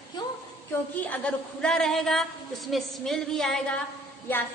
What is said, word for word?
क्यों? क्योंकि अगर खुला रहेगा उसमें स्मेल भी आएगा या